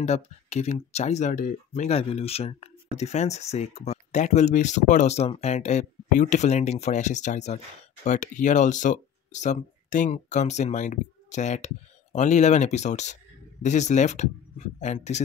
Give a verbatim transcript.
end up giving Charizard a Mega Evolution for the fans' sake, but that will be super awesome and a beautiful ending for Ash's Charizard. But here also something comes in mind that only eleven episodes this is left, and this is